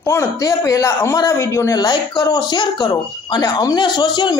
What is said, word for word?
પણ તે પહેલાં અમારા વિડીયોને લાઇક કરો, શેર કરો અને અમને સોશિયલ